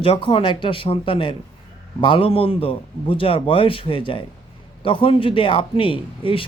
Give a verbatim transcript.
যখন একটা সন্তানের ভালো মন্দ বোঝার বয়স হয়ে যায়, তখন যদি আপনি এই